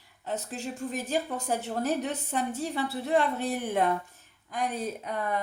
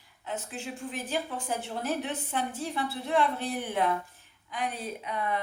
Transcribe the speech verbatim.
euh, ce que je pouvais dire pour cette journée de samedi vingt-deux avril. Allez, euh,